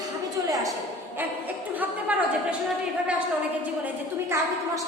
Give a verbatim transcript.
ভাবে চলে আসে। একটু ভাবতে পারো যে প্রেশারটা এইভাবে আসলে অনেকের জীবনে যে তুমি কাউকে তোমার